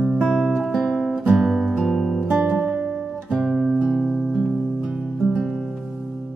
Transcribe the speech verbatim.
(no speech)